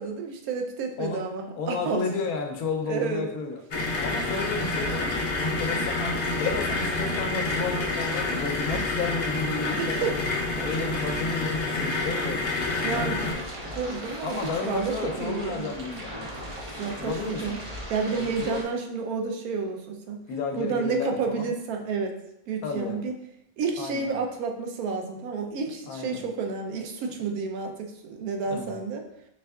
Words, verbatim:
Anladım, hiç tereddüt etmedi onu, ama. Onu akıl ediyor yani. Çoğunluğu evet. Akıl ediyor. Ama şöyle bir şey var. Enteresan. Ben o zaman istiyorsanlar bu arada konuları okumak isterim. Öyle bir başını görürsün. Yani. Ama daha fazla da çoğunlardan değil. Ya bir de heyecandan şimdi orada şey olursun sen. Buradan ne kapabilirsen ama. Evet. Güç tabii. Yani bir ilk aynen. Şeyi bir atlatması lazım, tamam mı? İlk aynen. Şey çok önemli. İlk suç mu diyeyim artık ne dersen de.